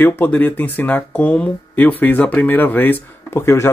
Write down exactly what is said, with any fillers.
eu poderia te ensinar como eu fiz a primeira vez, porque eu já